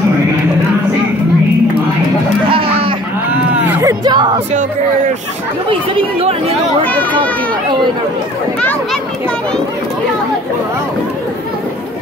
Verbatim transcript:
Dog. Jokers. No, wait, so you can go on any other word that's not being like, oh, wait, no. Ow, everybody.